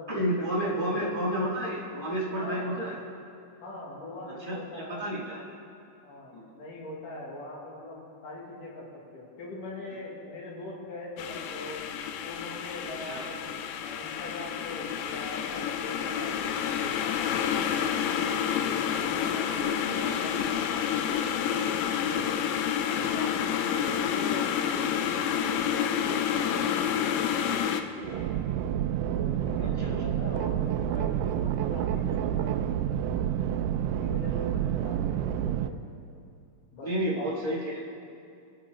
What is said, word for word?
गोवा में गोवा में गोवा में होता है ये, गोवा में स्पोर्ट हाँ बाइक होता है? हाँ, गोवा में अच्छा, होता मुझे है। पता नहीं था। हाँ हम्म। नहीं, होता है वहाँ पे, मतलब सारी चीजें कर सकते हो, क्योंकि मैंने, मेरे दोस्त गए थे कल, तो वो वो लोग ने अच्छा। लगाया इंस्टाग्राम पे, लगाया था वो देख रहा था, तो काफी अच्छा लगा मुझे कि गोवा में भी स्पोर्ट बाइक की काफी अच्छी फैसिलिटी है। और ये यूएई में भी है काफी अच्छी फैसिलिटी है। तो अच्छा अच्छा। हाँ, मैं भी सोच रहा हूँ कि मतलब सीख लें, उसमें जाके, नहीं बस। नहीं, बहुत सही चीज है।